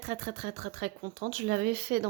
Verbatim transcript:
très très très très très contente. Je l'avais fait dans